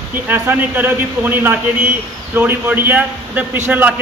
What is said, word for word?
कि ऐसा नहीं करो कि पौनी इलाके की त्रोड़ी पौड़ी है तो पिछले इलाके